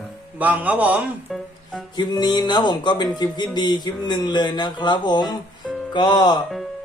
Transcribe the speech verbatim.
บังครับผมคลิปนี้นะผมก็เป็นคลิปที่ดีคลิปหนึ่งเลยนะครับผมก็